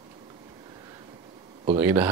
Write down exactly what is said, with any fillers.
Penginahan